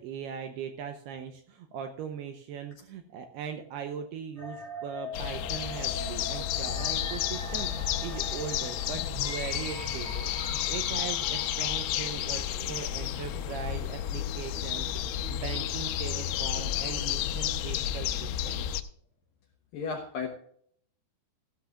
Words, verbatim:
A I, data science, automation, a- and IoT use uh, Python heavily, and Java ecosystem is older but very stable. It has a strong frameworks for enterprise applications, banking, telecom, and mission critical systems. Yeah, Py-